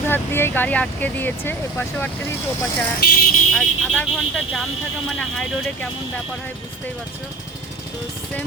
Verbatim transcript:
ধার দিয়েই গাড়ি আটকে দিয়েছে, এপাশেও আটকে দিয়েছে, ওপাশে। আর আধা ঘন্টা জাম থাকা মানে হাই রোডে কেমন ব্যাপার হয় বুঝতেই পারছো। তো সেম